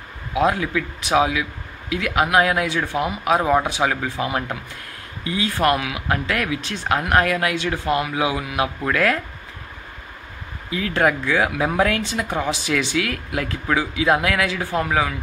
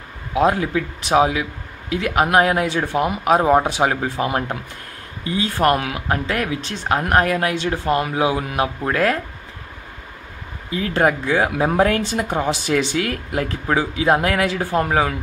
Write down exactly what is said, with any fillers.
Are lipid సాల్యు ఇది అన్అయనైజ్డ్ form or water soluble form అంటాం. ఈ ఫామ్ అంటే విచ్ ఈజ్ అన్అయనైజ్డ్ ఫామ్లో ఉన్నప్పుడే ఈ డ్రగ్ మెంబ్రెయిన్స్ని క్రాస్ చేసి, లైక్ ఇప్పుడు ఇది అన్అయనైజ్డ్ ఫామ్లో